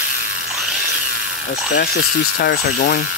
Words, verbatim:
As fast as these tires are going,